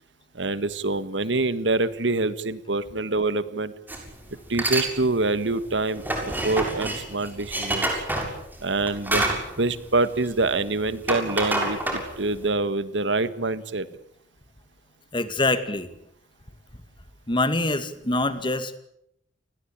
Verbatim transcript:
and so money indirectly helps in personal development. It teaches to value time, effort, and smart decisions. And the best part is that anyone can learn with it uh, the with the right mindset. Exactly. Money is not just